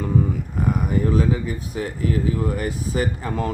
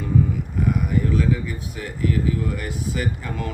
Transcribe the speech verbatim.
um, uh, you lender gives uh, you, you a set amount